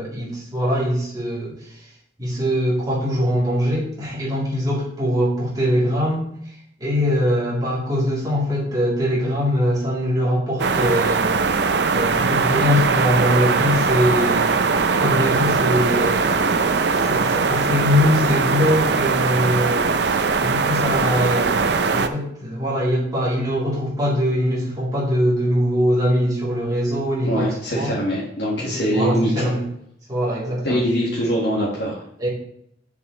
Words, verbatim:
Ils voilà, ils se ils se croient toujours en danger et donc ils optent pour, pour Telegram. Et euh, bah, à cause de ça, en fait, euh, Telegram, euh, ça ne leur apporte euh, euh, rien dans dans leur vie. C'est comme j'ai dit, c'est c'est c'est fake news, c'est blogs. Euh, du coup, ça leur, euh, en fait, voilà, il y a pas, ils ne retrouvent pas de, ils ne se font pas de, de nouveaux amis sur le réseau, ni quoi Ouais, que ce c'est soit. fermé. Donc c'est Voilà, c'est limité. fermé. Voilà, Et exactement. ils vivent toujours dans la peur.